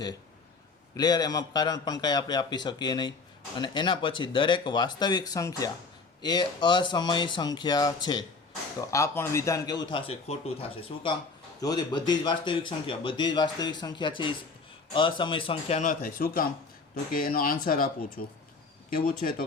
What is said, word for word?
છે. ક્લિયર? એમાં કારણ પણ કાંઈ આપણે આપી શકીએ નહીં. અને એના પછી દરેક વાસ્તવિક સંખ્યા એ અસમય સંખ્યા છે. તો આ પણ વિધાન કેવું થશે? ખોટું થશે. શું કામ? જો બધી જ વાસ્તવિક સંખ્યા બધી જ વાસ્તવિક સંખ્યા છે એ અસમય સંખ્યા ન થાય. શું કામ? તો કે એનો આન્સર આપું છું. કેવું છે? તો